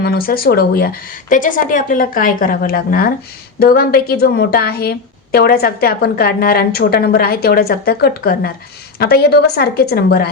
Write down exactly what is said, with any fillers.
नुसार सोडवूया. त्याच्यासाठी आपल्याला काय करावं लागणार, दोघांपैकी जो मोठा आहे तेवढ्याच आकड्या आपण काढणार आणि छोटा नंबर आहे तेवढ्याच आकड्या कट करणार. आता हे दोघं सारखेच नंबर आहे.